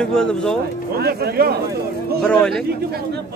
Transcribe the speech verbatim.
bo'ldi biz bir oylik.